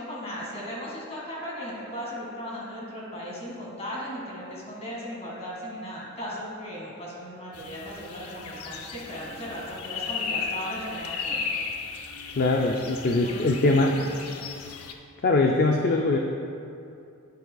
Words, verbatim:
Si vemos esto acá para que la gente pueda seguir trabajando dentro del país sin contagio, ni tener que esconderse, ni guardarse, ni nada. Caso que pasó en la mayoría de las ciudades americanas que esperaron cerrar fronteras cuando ya estaban en el aquí. Claro, pues el tema, claro, el tema es que los gobiernos